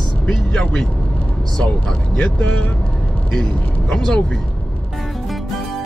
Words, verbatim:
Piauí. Solta a vinheta e vamos ouvir.